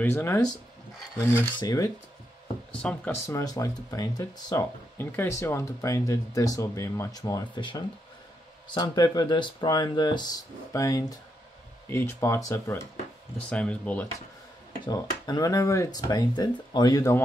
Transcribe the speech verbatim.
The reason is, when you save it, some customers like to paint it, so in case you want to paint it, this will be much more efficient. Sandpaper this, prime this, paint, each part separate, the same as bullets. So, and whenever it's painted, or you don't